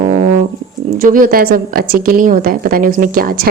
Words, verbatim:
जो भी होता है सब अच्छे के लिए होता है, पता नहीं उसमें क्या अच्छा